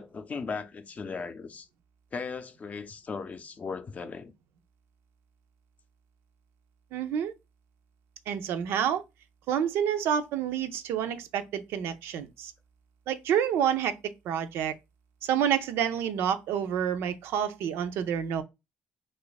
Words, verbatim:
Looking back, it's hilarious. Chaos creates stories worth telling. Mm-hmm. And somehow, clumsiness often leads to unexpected connections. Like during one hectic project, someone accidentally knocked over my coffee onto their nose.